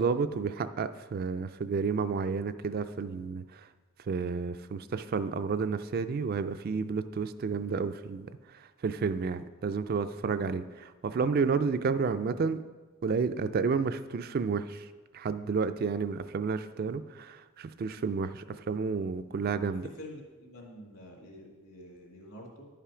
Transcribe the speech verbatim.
ضابط وبيحقق في في جريمة معينة كده في ال... في في مستشفى الأمراض النفسية دي، وهيبقى فيه بلوت تويست جامدة أوي في ال... في الفيلم، يعني لازم تبقى تتفرج عليه. وأفلام ليوناردو دي كابريو عامة قليل، أنا تقريبا ما شفتلوش فيلم وحش لحد دلوقتي، يعني من الأفلام اللي أنا شفتها له ما شفتلوش فيلم وحش، أفلامه كلها في جامدة. فيلم تقريبا ل- ل- ليوناردو